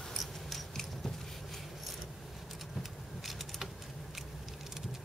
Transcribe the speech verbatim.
(no speech)